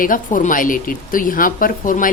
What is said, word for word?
Four माइलेटेड। तो यहाँ पर फोर